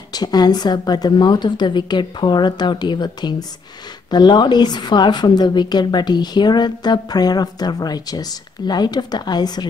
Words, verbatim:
to answer, but the mouth of the wicked poureth out evil things. The Lord is far from the wicked, but he heareth the prayer of the righteous. Light of the eyes